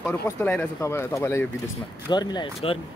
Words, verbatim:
अरु कस्तो लागिरहेछ तपाईँ तपाईलाई यो विदेशमा? गर्मी लागेछ, गर्मी।